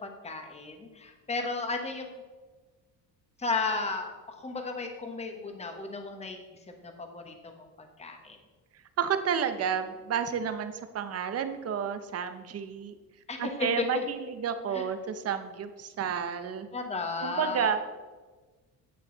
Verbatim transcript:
Pagkain? Pero ano yung sa kumbaga may kung may una, una mong naiisip na paborito mong pagkain? Ako talaga, base naman sa pangalan ko, Samji, kasi mahilig ako sa samgyupsal. Sarap. Kumbaga